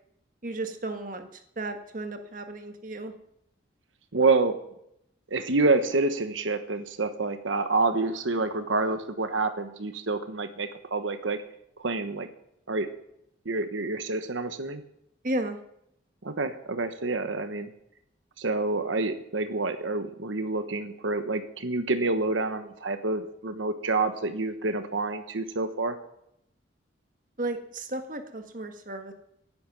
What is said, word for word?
You just don't want that to end up happening to you. Well, if you have citizenship and stuff like that, obviously, like regardless of what happens, you still can like make a public like claim. Like, all right, you're you're, you're a citizen, I'm assuming. Yeah. Okay. Okay. So yeah, I mean, so I like what are were you looking for? Like, can you give me a lowdown on the type of remote jobs that you've been applying to so far? Like stuff like customer service.